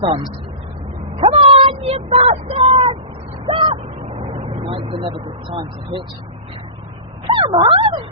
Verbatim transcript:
Bombs. Come on, you bastard! Stop! Night's the never good time to hitch. Come on!